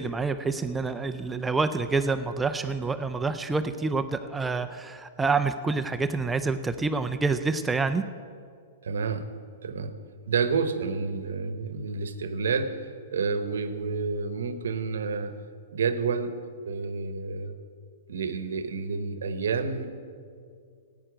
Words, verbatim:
اللي معايا بحيث إن أنا ال ال وقت الأجازة ما أضيّعش منه وق ما أضيّعش فيه وقت كتير وأبدأ آآ أعمل كل الحاجات اللي أنا عايزها بالترتيب أو نجهّز ليستة يعني. تمام، تمام. ده جزء من ال من الاستغلال آآ و وممكن آه، جدول آآ ل ل للأيام